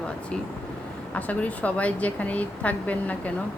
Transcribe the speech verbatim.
আছি। আশা করি সবাই যেখানেই থাকবেন না কেন